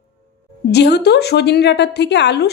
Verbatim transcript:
যেহেতু সজনে ডাঁটার থেকে আলু